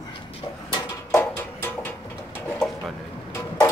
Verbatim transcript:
Vale.